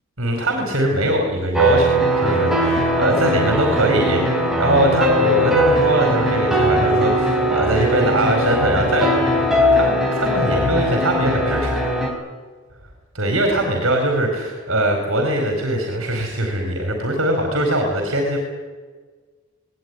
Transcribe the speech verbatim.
嗯，他们其实没有一个要求，就是呃在里面都可以。然后他我跟他们说了，就是这个计划，就是说啊、在这边拿个身份，然后再啊、他们他们也没有意见，他们也很支持。对，因为他们也知道，就是呃国内的就业形势就是也是不是特别好，就是像我的天津。